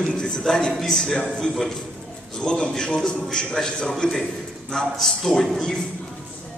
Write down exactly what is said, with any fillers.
Засідання після виборів. Згодом пішло висновку, що краще це робити на сто днів